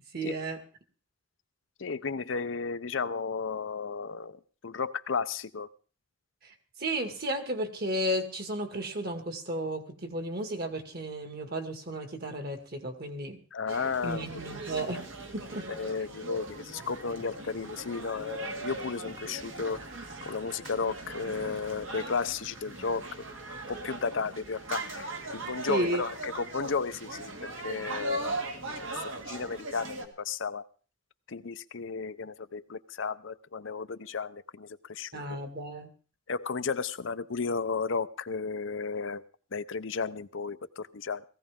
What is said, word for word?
Sì, sì. Eh. Sì, quindi sei, diciamo, sul rock classico. Sì, sì, anche perché ci sono cresciuta con questo tipo di musica perché mio padre suona la chitarra elettrica, quindi Ah, immediatamente... vedi, vedi che si scoprono gli altarini, sì, no, eh, io pure sono cresciuto con la musica rock, eh, con i classici del rock, un po' più datati in realtà. I Bon Jovi, però Sì, anche con Bon Jovi sì, sì, perché c'è questa cugina americana che mi passava tutti i dischi, che ne so, dei Black Sabbath quando avevo dodici anni e quindi sono cresciuto. ah, beh. E ho cominciato a suonare pure io rock eh, dai tredici anni in poi, quattordici anni.